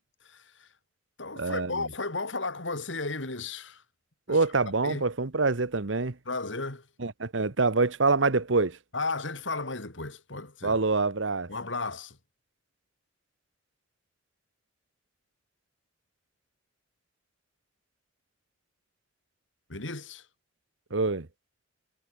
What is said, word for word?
Então foi bom, foi bom falar com você aí, Vinícius. Ô, Deixa eu tá bom, pô, ir. foi um prazer também. Prazer. Tá bom, a gente fala mais depois. Ah, a gente fala mais depois, pode ser. Falou, Um abraço. abraço. Vinícius? Oi.